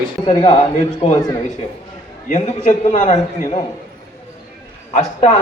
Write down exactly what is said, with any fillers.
తప్పనిసరిగా నేర్చుకోవాల్సిన విషయం. ఎందుకు చెప్తున్నానంటే నేను అష్ట